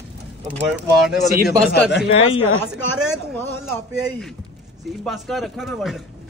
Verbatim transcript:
वारने वाला सीट बस का बस कर तू वहां ला पे आई सीट बस का रखा ना वर्ड